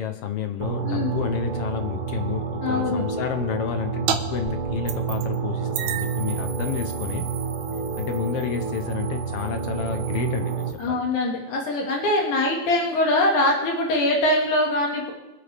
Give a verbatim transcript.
ఆ సమయంలో డబ్బు అనేది చాలా ముఖ్యము. ఒక అవును. సంసారం నడవాలంటే డబ్బు ఎంత కీలక పాత్ర పోషిస్తుందని చెప్పి మీరు అర్థం చేసుకొని, అంటే ముందడుగేసి చేశారంటే చాలా చాలా గ్రేట్ అండి మీరు చెప్పాలంటే. అవునండి. అసలు అంటే నైట్ టైమ్ గూడా రాత్రి పూట ఏ టైంలో గాని